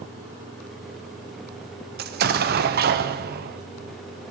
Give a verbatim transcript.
(no speech)